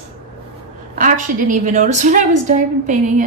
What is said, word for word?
I actually didn't even notice when I was diamond painting it.